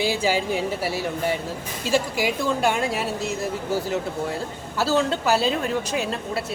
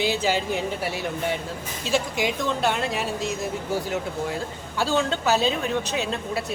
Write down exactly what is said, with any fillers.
പേജായിരുന്നു എൻ്റെ തലയിലുണ്ടായിരുന്നത്. ഇതൊക്കെ കേട്ടുകൊണ്ടാണ് ഞാൻ എന്ത് ചെയ്തത്, ബിഗ് ബോസിലോട്ട് പോയത്. അതുകൊണ്ട് പലരും ഒരുപക്ഷെ എന്നെ കൂടെ